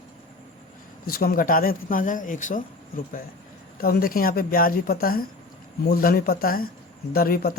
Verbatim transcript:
तो इसको हम घटा दें तो कितना आ जाएगा, एक सौ रुपये। तो हम देखें यहाँ पे ब्याज भी पता है, मूलधन भी पता है, दर भी पता है।